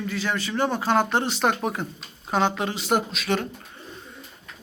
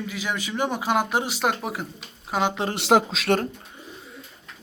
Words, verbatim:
diyeceğim şimdi ama kanatları ıslak, bakın. Kanatları ıslak kuşların.